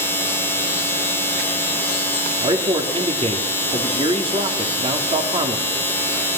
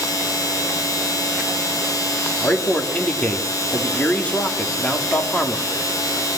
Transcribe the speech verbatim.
Our reports indicate that the Erie's rocket bounced off harmlessly,